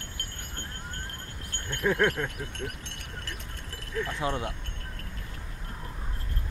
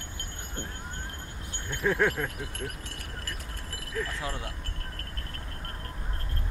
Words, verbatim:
朝原だ。